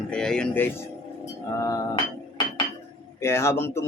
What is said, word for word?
Kaya yun guys, uh, kaya habang tum